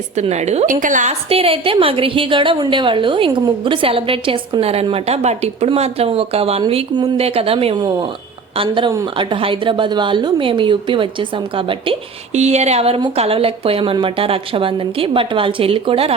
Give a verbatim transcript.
ఇస్తున్నాడు. ఇంకా last year అయితే మా గృహి కూడా ఉండేవాళ్ళు, ఇంకా ముగ్గురు సెలబ్రేట్ చేసుకున్నారనమాట. బట్ ఇప్పుడు మాత్రం ఒక వన్ వీక్ ముందే కదా మేము అందరం అటు హైదరాబాద్ వాళ్ళు మేము యూపీ వచ్చేసాం కాబట్టి ఈ ఇయర్ ఎవరము కలవలేకపోయాం అనమాట రక్షాబంధన్కి. బట్ వాళ్ళ చెల్లి కూడా